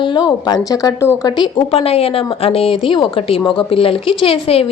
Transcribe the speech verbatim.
లో పంచకట్టు ఒకటి, ఉపనయనం అనేది ఒకటి మగపిల్లలకి చేసేవి.